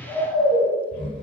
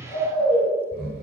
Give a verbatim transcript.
(no speech)